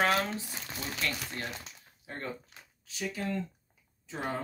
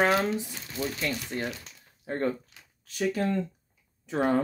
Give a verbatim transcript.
drums. Well, you can't see it. There you go. Chicken drums.